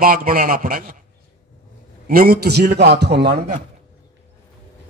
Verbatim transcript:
बाग बनाना पड़ेगा, न्यू तहसील का हाथ खोलना।